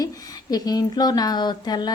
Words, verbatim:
ఇంట్లో నా తెల్ల